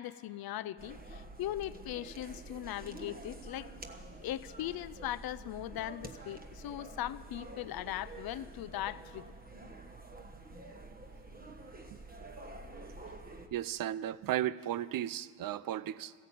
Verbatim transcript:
the seniority, you need patience to navigate it. Like experience matters more than the speed. So some people adapt well to that rhythm. Yes, and uh, private politics, uh, politics